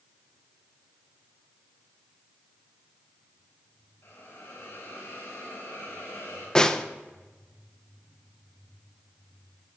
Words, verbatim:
(no speech)